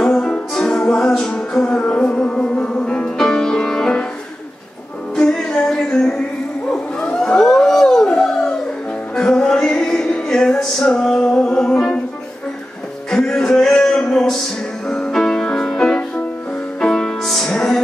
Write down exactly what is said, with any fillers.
도와줄 거요 비나리들 거리에서 그대 모습